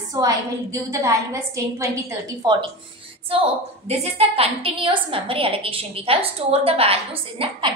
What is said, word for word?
So I will give the value as ten, twenty, thirty, forty. So this is the continuous memory allocation. We have stored the values in the